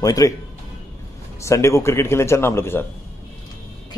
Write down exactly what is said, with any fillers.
मोहित रे, संडे को क्रिकेट खेलने चलना हम लोग के साथ।